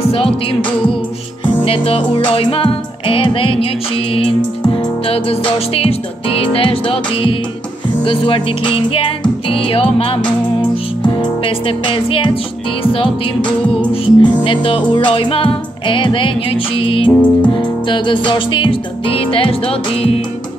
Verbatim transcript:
sot i mbush, ne të urojmë edhe një qind. Të gëzoshtish do ditesh do dit, gëzuar dit lindjen ti o mamush. Pesë e pesë vjeç ti sot i mbush, ne të urojmë edhe një qind. Të gëzoshtish do ditesh do dit,